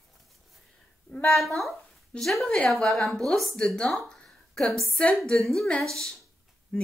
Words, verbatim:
Maman, j'aimerais avoir un brosse de dents comme celle de Nimesh.